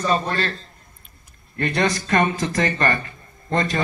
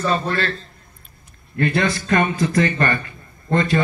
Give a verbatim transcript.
You just come to take back what you